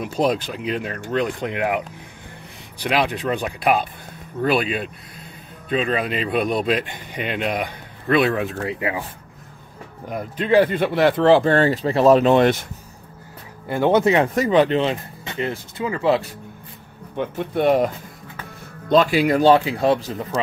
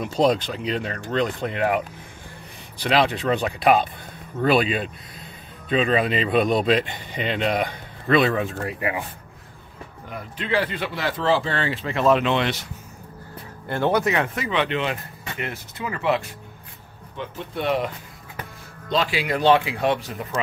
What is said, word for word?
unplug so I can get in there and really clean it out. So now it just runs like a top. Really good. Drove around the neighborhood a little bit, and uh, really runs great now. Uh, do guys do something with that throw-out bearing? It's making a lot of noise. And the one thing I'm thinking about doing is it's two hundred bucks, but put the locking and unlocking hubs in the front.